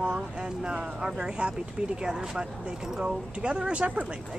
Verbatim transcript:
and uh, are very happy to be together, but they can go together or separately.